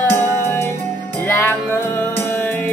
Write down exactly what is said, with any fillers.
Làng ơi